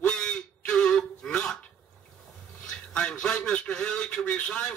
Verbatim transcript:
We do not. I invite Mister Haley to resign